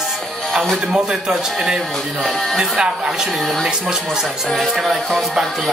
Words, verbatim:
And with the multi-touch enabled, you know, this app actually makes much more sense. I mean, it kind of like comes back to life.